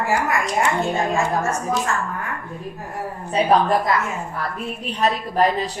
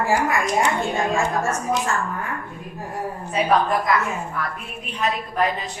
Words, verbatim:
agama ya, kita ya, kita semua sama. Jadi uh, saya bangga Kak, ya. Di, di Hari Kebaya Nasional